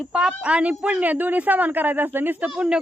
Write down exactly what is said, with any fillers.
पाप आणि पुण्य दोन्ही समान करायचं असतं. नुसतं पुण्य